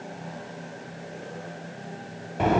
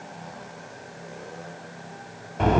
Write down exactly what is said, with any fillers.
(no speech)